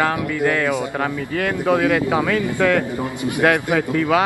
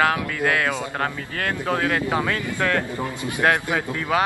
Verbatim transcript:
Gran video transmitiendo directamente del festival.